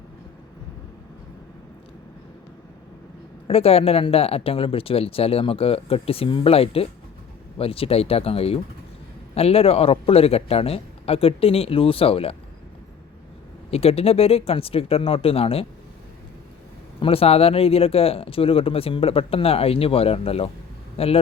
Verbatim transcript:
ഇവിടെ കയറിൻ്റെ രണ്ട് അറ്റങ്ങളും പിടിച്ച് വലിച്ചാൽ നമുക്ക് കെട്ട് സിമ്പിളായിട്ട് വലിച്ച് ടൈറ്റാക്കാൻ കഴിയും. നല്ലൊരു ഉറപ്പുള്ളൊരു കെട്ടാണ്. ആ കെട്ടിനി ലൂസാവില്ല. ഈ കെട്ടിൻ്റെ പേര് കൺസ്ട്രക്ടർ നോട്ട് എന്നാണ്. നമ്മൾ സാധാരണ രീതിയിലൊക്കെ ചൂല് കെട്ടുമ്പോൾ സിമ്പിൾ പെട്ടെന്ന് അഴിഞ്ഞു പോരാറുണ്ടല്ലോ. നല്ല